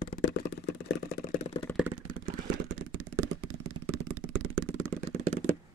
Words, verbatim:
(no speech)